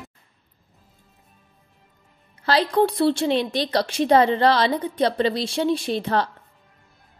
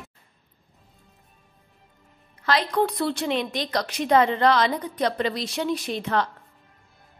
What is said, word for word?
High court ಸೂಚನೆಯಂತೆ ಕಕ್ಷಿದಾರರ ಅನಗತ್ಯ ಪ್ರವೇಶ ನಿಷೇಧ.